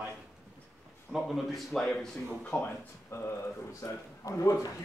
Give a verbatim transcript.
I'm not going to display every single comment uh, that was said. I mean, the words